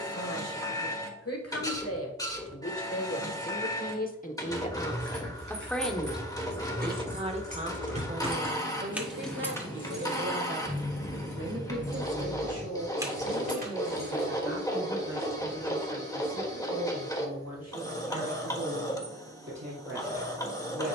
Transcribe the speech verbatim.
Who comes there? To which vendor a simultaneous and eager answer. A friend. Each party passed the corner. When the two matched each other. When the princess stepped ashore, a simple girl was half in her dress and her friend, a secret warning from the one she was carrying the door, returned Brad.